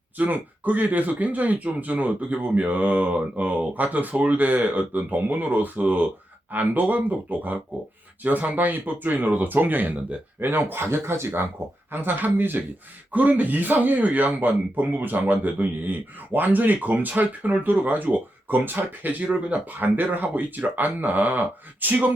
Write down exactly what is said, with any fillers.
저는 거기에 대해서 굉장히 좀 저는 어떻게 보면 어 같은 서울대 어떤 동문으로서 안도감도 갖고 제가 상당히 법조인으로서 존경했는데, 왜냐하면 과격하지가 않고 항상 합리적이. 그런데 이상해요. 이 양반 법무부 장관 되더니 완전히 검찰 편을 들어가지고 검찰 폐지를 그냥 반대를 하고 있지를 않나. 지금